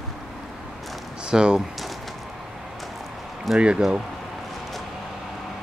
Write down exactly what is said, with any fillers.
So there you go.